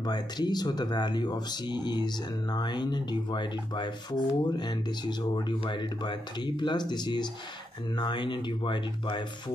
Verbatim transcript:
by three. So the value of C is nine divided by four, and this is all divided by three, plus this is nine divided by four.